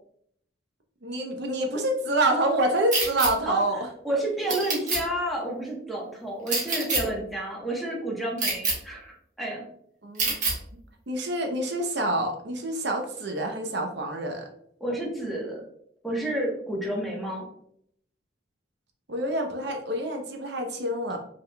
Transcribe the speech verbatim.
你不你不是死老头，我才是死老头。我是辩论家，我不是死老头，我是辩论家，我是古哲梅。哎呀，嗯，你是你是小你是小紫人还是小黄人？我是紫的，我是古哲梅吗？我有点不太，我有点记不太清了。